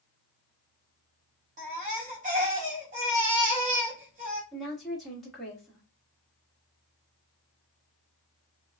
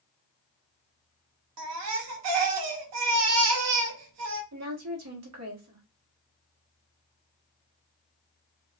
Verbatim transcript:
And now to return to Carissa.